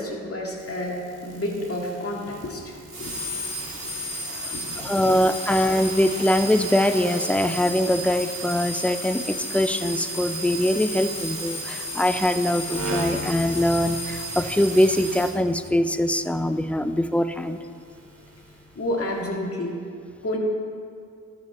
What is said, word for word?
requires a bit of context. Uh, and with language barriers, I, having a guide for certain excursions could be really helpful though. I had loved to try and learn a few basic Japanese phrases uh, beha- beforehand. Oh, absolutely.